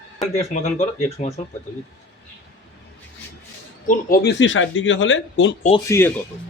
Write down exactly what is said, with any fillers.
এখান থেকে সমাধান করো x সমান পঁয়তাল্লিশ। কোন ওবিসি ষাট ডিগ্রি হলে কোন ওসিএ কত?